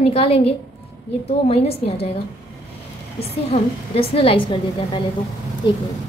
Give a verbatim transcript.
निकालेंगे ये तो माइनस में आ जाएगा। इससे हम रेशनलाइज कर देते हैं पहले तो। एक मिनट,